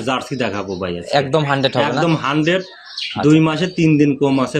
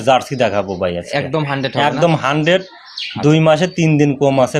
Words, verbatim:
Jersey দেখাবো ভাই, একদম হান্ড্রেড হবে, একদম হান্ড্রেড। দুই মাসে তিন দিন কম আছে।